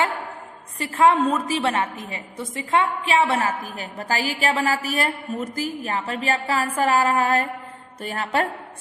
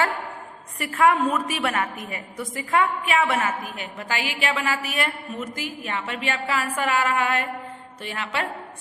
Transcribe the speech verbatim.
शिखा मूर्ति बनाती है। तो शिखा क्या बनाती है, बताइए क्या बनाती है? मूर्ति। यहाँ पर भी आपका आंसर आ रहा है। तो यहाँ पर